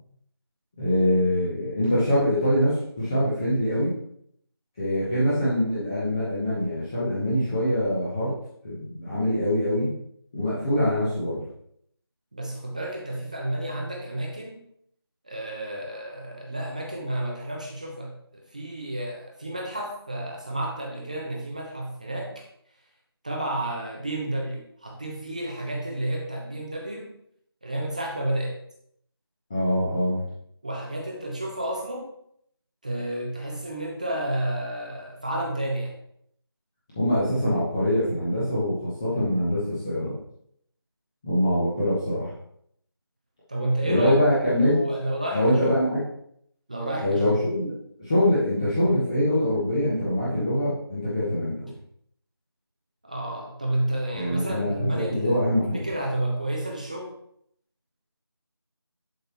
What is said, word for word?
آه، انت الشعب الايطالي نفسه شعب فريندلي قوي. آه، غير مثلا الألم- المانيا، يعني الشعب الالماني شويه هارد، عملي قوي قوي، ومقفول على نفسه برضه. بس خد بالك انت في في المانيا عندك اماكن، آه لا اماكن ما, ما تحلمش تشوفها. في في متحف، آه، سمعت قبل كده ان في متحف هناك تبع بي ام دبليو، حاطين فيه الحاجات اللي هي بتاعت بي ام دبليو اللي هي من ساعه ما بدات، اه اه. وحاجات انت تشوفها اصلا ت- تحس ان انت في عالم تاني يعني. هم اساسا عبقريه في الهندسه، وخاصه هندسه السيارات، هم عباقرة بصراحه. طب وانت ايه ولو رايك بقى لو كملت، لو رايح لو انت بقى كشغل؟ معاك، لو رايح لو كشغل شغل، شغل انت شغل في اي دوله اوروبيه، انت لو معاك اللغه انت كده تمام قوي. اه طب انت يعني يعني مثلا انا انا المانيا شايف اللغه ت- اهم حاجه. تفتكر هتبقى كويسه للشغل؟